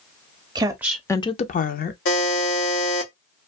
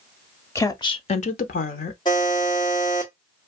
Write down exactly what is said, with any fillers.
Ketch entered the parlour.